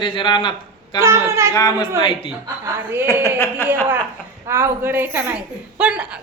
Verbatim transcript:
त्याच्या रानात काम कामच नाही ती. अरे देवा अवघड आहे का नाही. पण